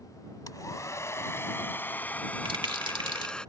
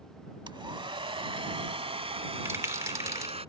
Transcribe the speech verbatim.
(no speech)